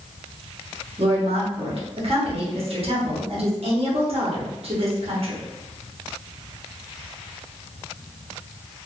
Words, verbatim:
Lord Montfort accompanied Mister Temple and his amiable daughter to this country.